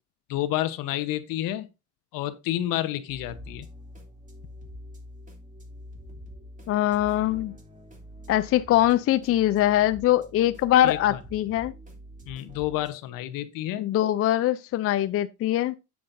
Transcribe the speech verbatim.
दो बार सुनाई देती है और तीन बार लिखी जाती है। आ, ऐसी कौन सी चीज है जो एक बार एक बार आती है, दो बार सुनाई देती है, दो बार सुनाई देती है